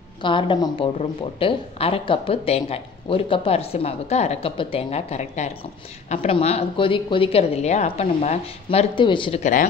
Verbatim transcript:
Cardamom பவுடரும் போட்டு அரை கப்பு தேங்காய், ஒரு கப்பு அரிசி மாவுக்கு அரை கப்பு தேங்காய் கரெக்டாக இருக்கும். அப்புறமா அது கொதி கொதிக்கிறது இல்லையா, அப்போ நம்ம வறுத்து வச்சுருக்கிற